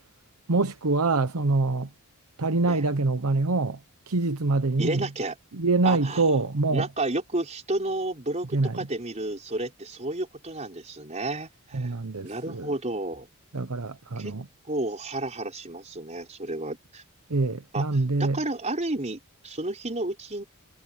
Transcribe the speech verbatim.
もしくはその足りないだけのお金を期日まで入れになきゃ。入れなあ、いともなんかよく人のブロういけない。グとかで見るそれってそういうことなんですね。そうなんです。なるほど。だからあ結の、構ハラハラしますね、それは。ええ、あ、なんで、だからある意味、その日のうち